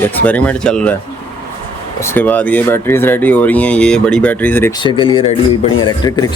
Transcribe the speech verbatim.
Experiment चल रहा है। उसके बाद ये बैटरीज रेडी हो रही हैं, ये बड़ी बैटरीज रिक्शे के लिए रेडी हुई पड़ी हैं, इलेक्ट्रिक रिक्शे